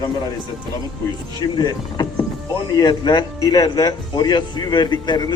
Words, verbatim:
Peygamber Aleyhisselam'ın kuyusu. Şimdi o niyetle ileride oraya suyu verdiklerini